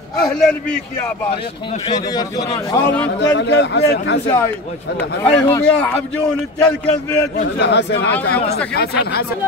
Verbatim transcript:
اهلا بيك يا باشا. حاول تلقى البيت وزايد. حيهم يا عبدون تلقى البيت وزايد. حسن حسن حسن